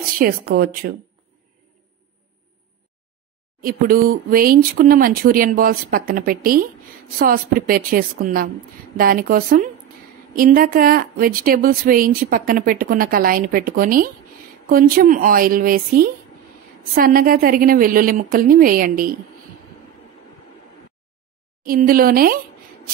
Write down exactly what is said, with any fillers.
చేసుకోవచ్చు. ఇప్పుడు వేయించుకున్న మంచూరియన్ బాల్స్ పక్కన పెట్టి సాస్ ప్రిపేర్ చేసుకుందాం. దానికోసం ఇందాక వెజిటేబుల్స్ వేయించి పక్కన పెట్టుకున్న కళాయిని పెట్టుకొని కొంచెం ఆయిల్ వేసి సన్నగా తరిగిన వెల్లుల్లి ముక్కల్ని వేయండి. ఇందులోనే